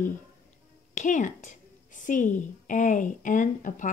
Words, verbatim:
Can't. C A N apostrophe